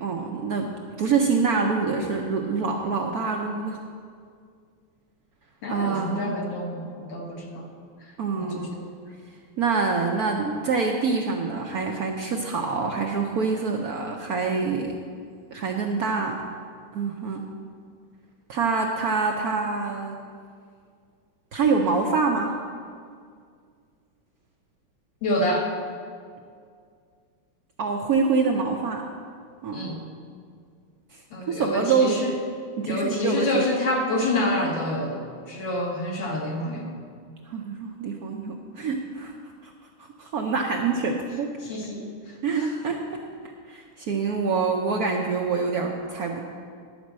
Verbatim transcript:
哦，那不是新大陆的，是老老大陆的。哪哪出这儿的动物我都不知道。你继续。嗯，那那在地上的还还吃草，还是灰色的，还还更大。嗯哼，它它它它有毛发吗？有的。哦，灰灰的毛发。嗯，嗯，它什嗯有个么都，提示，你继续，有个提示就有个提示。是它不是哪哪儿都有的，只有很少的地方有。好像地方有，好难，觉得。嘿嘿。行，我我感觉我有点儿猜不